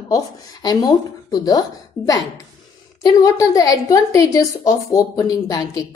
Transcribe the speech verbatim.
of amount to the bank. Then what are the advantages of opening bank account?